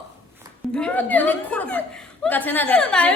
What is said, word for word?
눈이 코로 같이 나가.